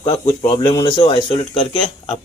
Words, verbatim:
का कुछ प्रॉब्लम होने से वो आइसोलेट करके आप